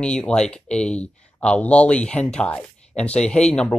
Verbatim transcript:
me like a, a lolly hentai and say, hey, number